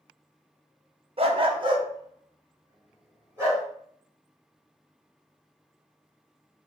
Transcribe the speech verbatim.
(no speech)